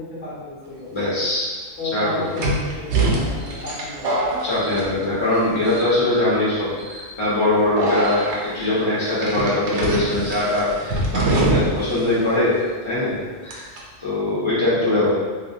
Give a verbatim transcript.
Bes, certo. Certo, però in realtà se abbiamo visto dal volo che ci siamo essere nella rapida dispensata, ma non sono dei pareti, eh? So, we tend to have